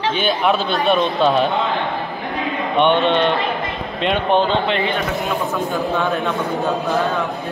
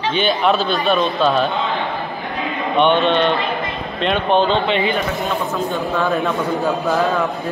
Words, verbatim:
ये अर्ध विजदर होता है और पेड़ पौधों पे ही लटकना पसंद करता है, रहना पसंद करता है। आप